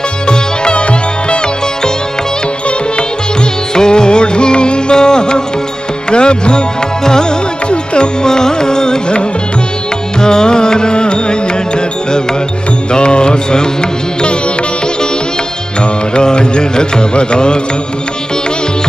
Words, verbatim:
सोढुमहं प्रभुनाच्युतं माधवं नारायण तव दासं नारायण तव दासं